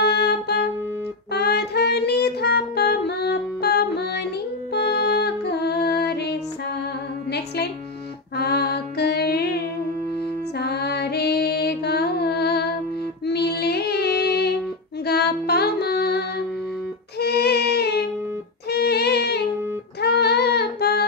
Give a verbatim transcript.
Next line. आकर सारे गा मिले गा पामा थे थे धा पा